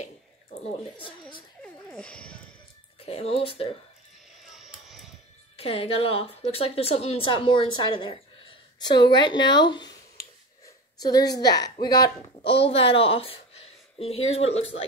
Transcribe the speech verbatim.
I don't know what this is. Okay, I'm almost through. Okay, I got it off. Looks like there's something inside, more inside of there. So right now, so there's that. We got all that off. And here's what it looks like.